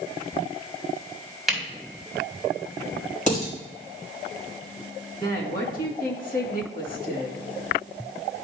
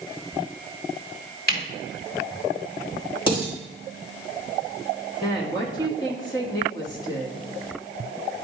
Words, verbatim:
And what do you think Saint Nicholas did?